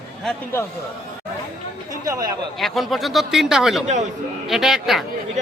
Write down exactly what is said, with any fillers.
হ্যাঁ তিনটা হইছে তিনটা ভাই আবার এখন পর্যন্ত তিনটা হইলো এটা একটা